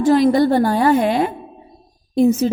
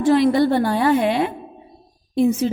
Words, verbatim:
जो एंगल बनाया है इंसिडेंट